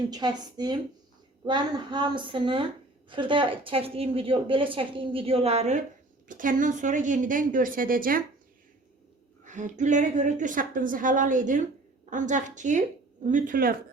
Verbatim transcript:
kəsdim. Bunların hamısını xırda çəkdiyim video, belə çəkdiyim videoları bitəndən sonra yenidən göstərəcəm. Güllərə görə göz haqqınızı halal edin. Ancaq ki mütləq